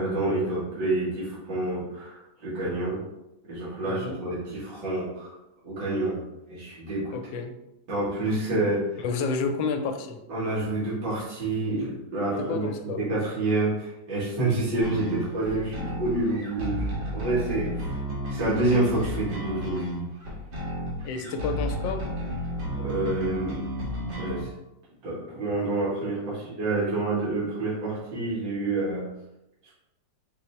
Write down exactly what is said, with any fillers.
Dans ils vont appeler Diff'rent le gagnant et genre là, je dois être Diff'rent au gagnant et je suis dégoûté. OK. Et en plus, heu Mais vous avez joué combien de parties? on a joué deux parties, la C'est quoi ton première j'étais score? quatrième et même sixième j'étais troisième, je suis trop nul au Dodo. En vrai, c'est c'est la deuxième fois que je fais du Dodo. Et c'était quoi ton score? Hem, heu, c'est pas dans dans la première partie, heu, dans la deux première partie, j'ai eu, heu